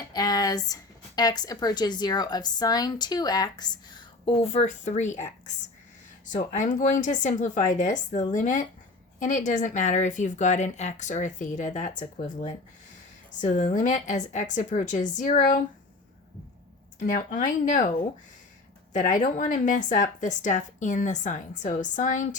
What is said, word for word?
as x approaches zero of sine two x over three x. So I'm going to simplify this, the limit, and it doesn't matter if you've got an x or a theta, that's equivalent. So the limit as x approaches zero. Now I know that I don't want to mess up the stuff in the sign. So sine